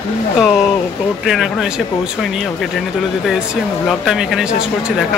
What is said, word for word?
তো ট্রেন এখনো এসে পৌঁছয়নি, ওকে ট্রেনে তুলে দিতে এসেছি। ব্লগটা আমি এখানে শেষ করছি। দেখা